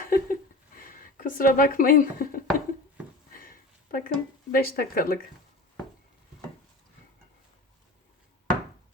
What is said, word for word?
Kusura bakmayın. Bakın beş dakikalık.